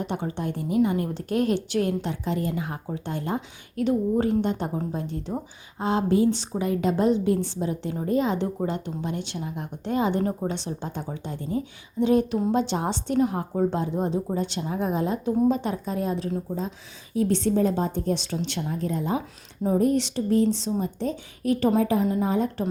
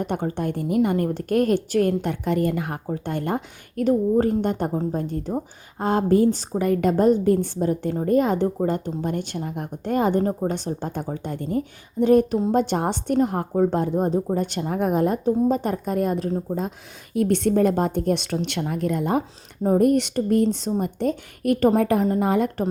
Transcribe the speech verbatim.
ತಗೊಳ್ತಾ ಇದ್ದೀನಿ. ನಾನು ಇದಕ್ಕೆ ಹೆಚ್ಚು ಏನು ತರಕಾರಿಯನ್ನು ಹಾಕ್ಕೊಳ್ತಾ ಇಲ್ಲ. ಇದು ಊರಿಂದ ತಗೊಂಡು ಬಂದಿದ್ದು. ಆ ಬೀನ್ಸ್ ಕೂಡ ಈ ಡಬಲ್ ಬೀನ್ಸ್ ಬರುತ್ತೆ ನೋಡಿ, ಅದು ಕೂಡ ತುಂಬಾ ಚೆನ್ನಾಗಾಗುತ್ತೆ. ಅದನ್ನು ಕೂಡ ಸ್ವಲ್ಪ ತಗೊಳ್ತಾ ಇದ್ದೀನಿ. ಅಂದರೆ ತುಂಬ ಜಾಸ್ತಿನೂ ಹಾಕ್ಕೊಳ್ಬಾರ್ದು, ಅದು ಕೂಡ ಚೆನ್ನಾಗಾಗಲ್ಲ. ತುಂಬ ತರಕಾರಿ ಆದ್ರೂ ಕೂಡ ಈ ಬಿಸಿಬೇಳೆ ಬಾತಿಗೆ ಅಷ್ಟೊಂದು ಚೆನ್ನಾಗಿರಲ್ಲ. ನೋಡಿ ಇಷ್ಟು ಬೀನ್ಸು ಮತ್ತು ಈ ಟೊಮೆಟೊ ಹಣ್ಣು ನಾಲ್ಕು ಟೊಮೆಟೊ